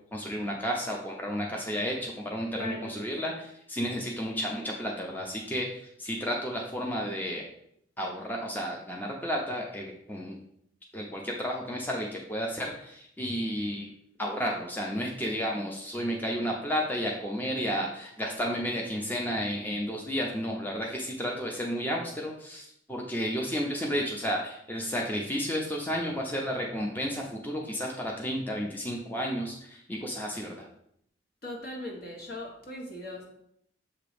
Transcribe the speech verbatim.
construir una casa o comprar una casa ya hecha, o comprar un terreno y construirla, sí necesito mucha, mucha plata, ¿verdad? Así que sí trato la forma de ahorrar, o sea, ganar plata eh, con cualquier trabajo que me salga y que pueda hacer y ahorrarlo. O sea, no es que, digamos, hoy me cae una plata y a comer y a gastarme media quincena en, en dos días. No, la verdad es que sí trato de ser muy austero, porque yo siempre, siempre he dicho, o sea, el sacrificio de estos años va a ser la recompensa futuro quizás para treinta, veinticinco años y cosas así, ¿verdad? Totalmente, yo coincido